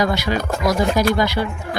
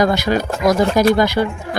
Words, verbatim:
বাসন অদরকারি বাসন